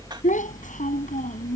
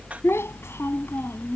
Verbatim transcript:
No, I'm gone.